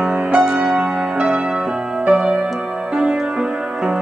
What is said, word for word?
(no speech)